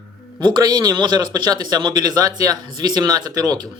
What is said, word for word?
В Україні може розпочатися мобілізація з вісімнадцяти років.